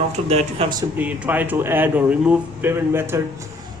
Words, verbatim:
After that, you have simply try to add or remove payment method.